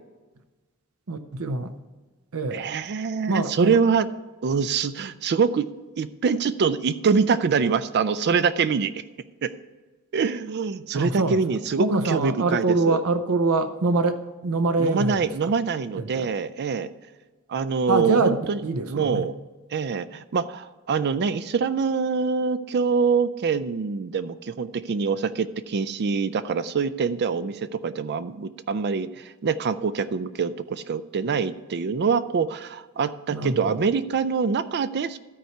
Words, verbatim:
もちろん。えええまあ、それは、うん、す、すごく、いっぺんちょっと行ってみたくなりました。あの、それだけ見に。それだけ見に、すごく興味深いです。アルコールは飲まれ、飲まれ飲まない、飲まないので、ええ、あの、あ、じゃあ、本当に、いいですね。もう、ええ、まあ、あのね、イスラム教圏でも基本的にお酒って禁止だから、そういう点ではお店とかでもあん、あんまりね、観光客向けのとこしか売ってないっていうのは、こう、あったけど、アメリカの中で